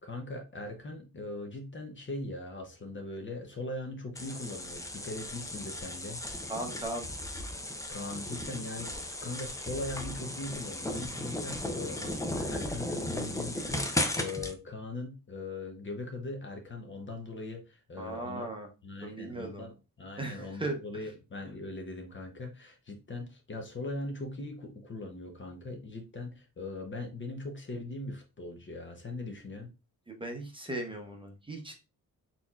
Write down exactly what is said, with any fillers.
Kanka Erkan e, cidden şey ya, aslında böyle sol ayağını çok iyi kullanıyor. Dikkat etmişsindir sen de. Kaan Kaan. Kaan cidden yani, kanka sol ayağını çok iyi kullanıyor. Benim çocukken e, Erkan diye tanıdığım e, Kaan'ın e, göbek adı Erkan. Ondan dolayı e, ona Aa, bak aynen bilmiyordum. ondan aynen ondan dolayı ben öyle dedim kanka. Cidden ya, sol ayağını çok iyi ku- kullanıyor kanka. Cidden e, ben benim çok sevdiğim bir futbolcu ya. Sen ne düşünüyorsun? Ben hiç sevmiyorum onu. Hiç.